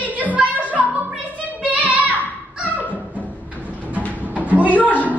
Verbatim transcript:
Свою жопу при себе! Ой, ежик!